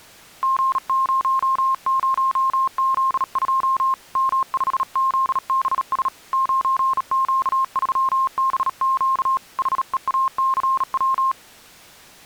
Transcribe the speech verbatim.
(no speech)